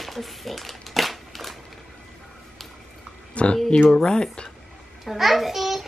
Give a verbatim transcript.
Let's see. Huh, you were right. I love it.